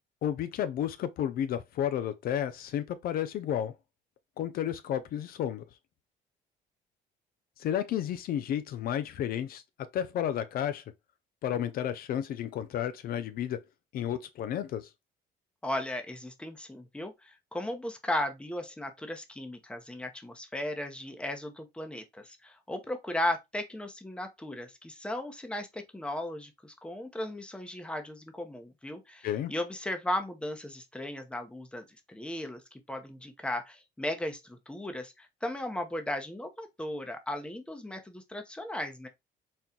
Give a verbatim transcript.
Eu vi que a busca por vida fora da Terra sempre aparece igual, com telescópios e sondas. Será que existem jeitos mais diferentes, até fora da caixa, para aumentar a chance de encontrar sinais de vida em outros planetas? Olha, existem sim, viu? Como buscar bioassinaturas químicas em atmosferas de exoplanetas, ou procurar tecnoassinaturas, que são sinais tecnológicos com transmissões de rádios em comum, viu? Ok. E observar mudanças estranhas na luz das estrelas, que podem indicar megaestruturas, também é uma abordagem inovadora, além dos métodos tradicionais, né?